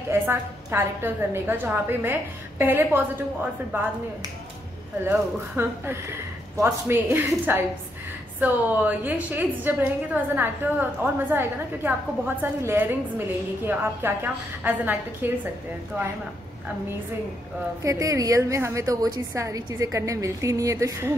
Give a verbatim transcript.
ऐसा कैरेक्टर करने का जहाँ पे मैं पहले पॉजिटिव और फिर बाद में हेलो वॉच मी टाइप्स। सो so, ये शेड्स जब रहेंगे तो एज एन एक्टर और मजा आएगा ना, क्योंकि आपको बहुत सारी लेयरिंग्स मिलेंगी कि आप क्या क्या एज एन एक्टर खेल सकते हैं। तो आई एम अमेजिंग। कहते हैं रियल में हमें तो वो चीज सारी चीजें करने मिलती नहीं है, तो